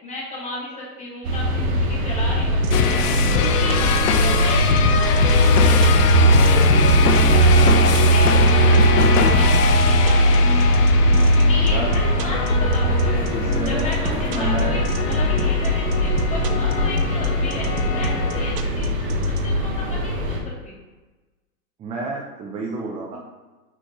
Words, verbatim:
मैं कमा भी सकती हूँ, मैं अपनी ज़िंदगी चला भी सकती हूँ। क्योंकि यहाँ पे जो है क्योंकि ये मैं आपको बताऊँ, जब मैं पच्चीस साल की हुई मतलब इंडिपेंडेंस डे को करूँ ना तो एक मेरे फ्रेंड्स थे जिन जिनसे मैं मतलब कभी भी मिल सकती थी। मैं वही तो बोल रहा हूँ ना।